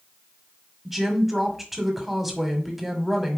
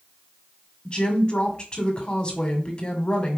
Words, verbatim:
Jim dropped to the causeway and began running